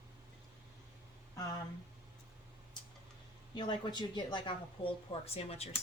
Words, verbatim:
Um, you know, like what you would get like off a pulled pork sandwich or